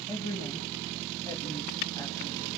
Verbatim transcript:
every month, at least after